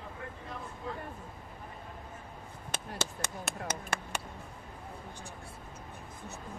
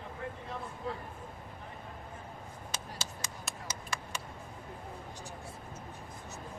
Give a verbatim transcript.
Надо с такого права.